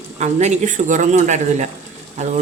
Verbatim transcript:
അന്ന് എനിക്ക് ഷുഗറൊന്നും ഉണ്ടായിരുന്നില്ല. അതുകൊണ്ട്